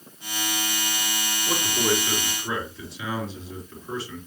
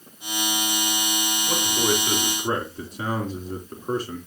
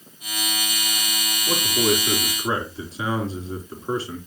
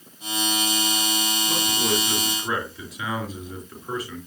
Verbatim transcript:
What the boy says is correct. It sounds as if the person